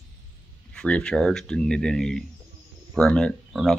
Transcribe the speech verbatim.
free of charge, didn't need any permit or nothing.